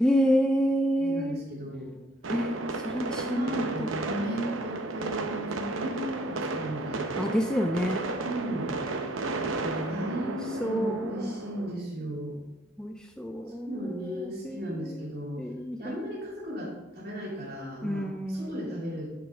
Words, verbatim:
えなんですえけど、え、それは知らなかったですね。えあ、ですよね。うん。えー、美味しいんですそよ。う。美味しそういうのね、。え好きなんですけー、ど、えー、いいで、あんまり家族が食べないから、うー外で食べん。る